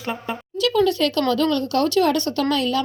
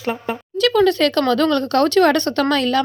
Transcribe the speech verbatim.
இஞ்சி பூண்டு சேர்க்கும் போது உங்களுக்கு கவுச்சி வாடை சுத்தமாக இல்லாமல்